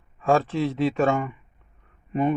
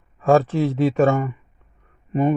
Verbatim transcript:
ਹਰ ਚੀਜ਼ ਦੀ ਤਰ੍ਹਾਂ ਮੂੰਹ